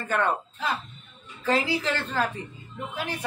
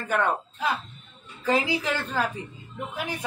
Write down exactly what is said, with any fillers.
करावं. हा काही नाही करे सुनाती लोकांनी